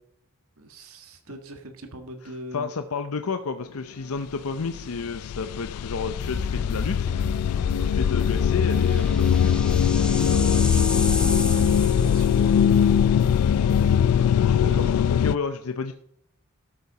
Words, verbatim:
C'est-à-dire quel type en mode Enfin, de... ça parle de quoi, quoi? Parce que She's on Top of Me, c'est, ça peut être genre, tu vois, tu fais de la lutte, tu fais de l'U F C, elle est on top of me. Ok, ouais, ouais, je t'ai pas dit.